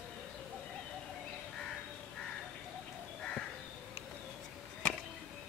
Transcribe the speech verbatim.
(no speech)